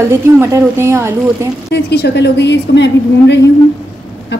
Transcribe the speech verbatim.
डाल देती हूँ, मटर होते हैं या आलू होते हैं। तो इसकी शक्ल हो गई है, इसको मैं अभी भून रही हूँ।